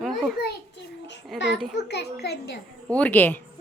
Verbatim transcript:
ಊರಿಗೆ